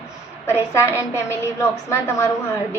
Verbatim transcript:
પરેશાન and family વ્લોગ્સમાં તમારું હાર્દિક